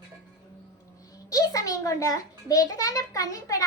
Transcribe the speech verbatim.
ഈ സമയം കൊണ്ട് വേട്ടക്കാരന്റെ കണ്ണിൽ പെടാൻ